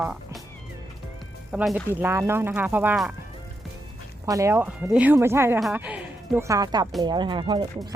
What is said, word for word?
กำลังจะปิดร้านเนาะนะคะเพราะว่าพอแล้วที่ไม่ใช่นะคะลูกค้ากลับแล้วนะคะเพราะ